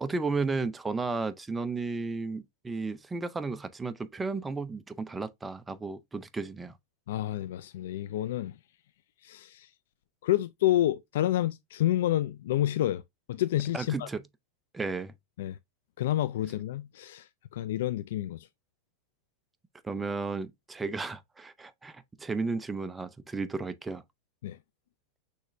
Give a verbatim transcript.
어떻게 보면은 저나 진원님이 생각하는 것 같지만 좀 표현 방법이 조금 달랐다라고 또 느껴지네요. 아, 네, 맞습니다. 이거는 그래도 또 다른 사람 주는 거는 너무 싫어요. 어쨌든 아, 싫지만, 그쵸. 예. 네. 그나마 고르자면 약간 이런 느낌인 거죠. 그러면 제가 재밌는 질문 하나 좀 드리도록 할게요. 네.